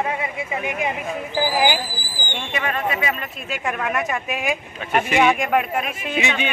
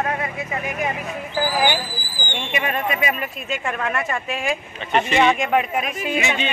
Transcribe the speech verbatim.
करके चले गए। अभी श्री सर है, इनके भरोसे पे हम लोग चीजें करवाना चाहते हैं। अभी आगे बढ़कर श्री